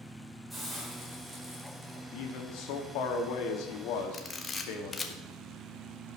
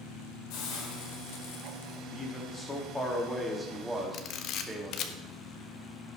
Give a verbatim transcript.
Even so far away as he was, Caleb